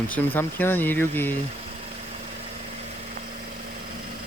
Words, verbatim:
점심 삼키는 이륙이